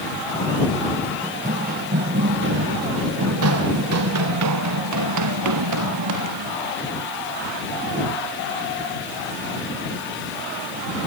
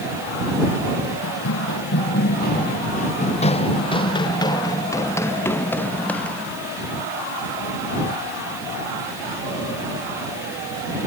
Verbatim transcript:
(no speech)